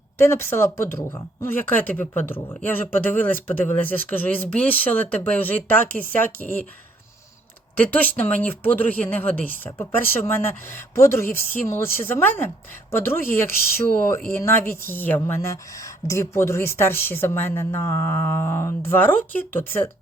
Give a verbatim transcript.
Ти написала подруга. Ну, яка тобі подруга? Я вже подивилась, подивилась, я ж кажу, і збільшила тебе, вже і так, і сяк, і... Ти точно мені в подруги не годишся. По-перше, в мене подруги всі молодші за мене. По-друге, якщо і навіть є в мене дві подруги старші за мене на два роки, то це